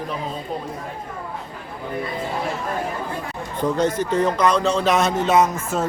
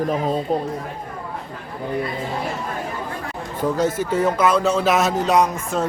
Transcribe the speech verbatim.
na Hong Kong yun. So guys, ito yung kauna-unahan nilang service.